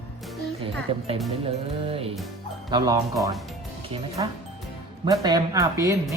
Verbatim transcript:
นี่ให้เต็มเต็มได้เลยเราลองก่อนโอเคไหมคะเมื่อเต็มอ่ะปีน